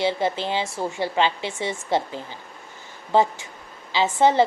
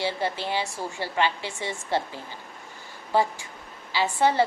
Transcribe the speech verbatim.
share करते हैं, social practices करते हैं, बट ऐसा लग